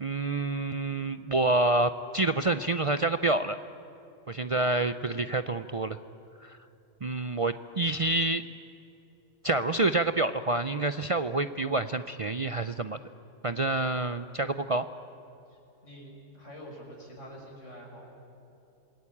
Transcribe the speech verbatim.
嗯，我记得不是很清楚，他加个表了。我现在不是离开多伦多了。嗯，我依稀，假如是有加个表的话，应该是下午会比晚上便宜还是怎么的？反正价格不高。你还有什么其他的兴趣爱好？